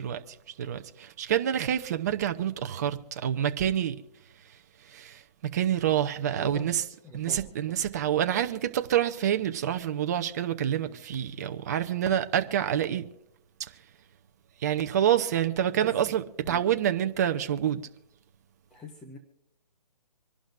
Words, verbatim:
دلوقتي مش دلوقتي مش كان انا خايف لما ارجع اكون اتاخرت او مكاني مكاني راح بقى او الناس الناس الناس اتعود. انا عارف انك انت اكتر واحد فاهمني بصراحه في الموضوع عشان كده بكلمك فيه، او عارف ان انا ارجع الاقي يعني خلاص يعني انت مكانك تحس اصلا اتعودنا ان انت مش موجود. تحس ان